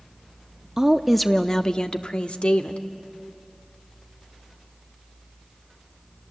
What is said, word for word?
All Israel now began to praise David.